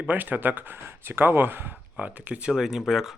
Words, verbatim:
бачите, так цікаво, а такі цілий ніби як